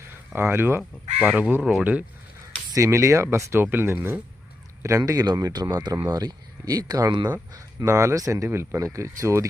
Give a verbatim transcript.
Aluva Paravur road Similia bus സ്റ്റോപ്പിൽ നിന്ന് രണ്ട് കിലോമീറ്റർ മാത്രം മാറി ഈ കാണുന്ന നാല് സെൻറ്റ് വിൽപ്പനക്ക് ചോദിക്കും.